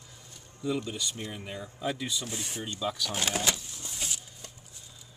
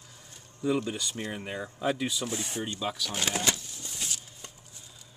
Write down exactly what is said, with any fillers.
A little bit of smearing there. I'd do somebody thirty bucks on that.